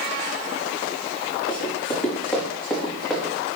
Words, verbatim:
(no speech)